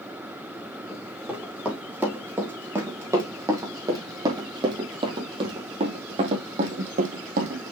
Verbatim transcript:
(no speech)